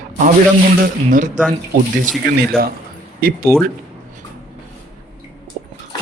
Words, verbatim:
അവിടം കൊണ്ട് നിർത്താൻ ഉദ്ദേശിക്കുന്നില്ല. ഇപ്പോൾ